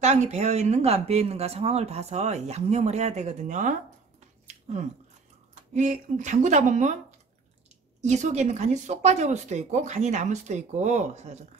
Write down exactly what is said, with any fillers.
땅이 배어있는가 안 배어있는가 상황을 봐서 양념을 해야 되거든요. 음. 이 담그다 보면 이 속에 있는 간이 쏙 빠져볼 수도 있고 간이 남을 수도 있고